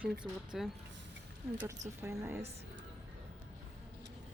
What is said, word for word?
pięć złotych. Bardzo fajna jest.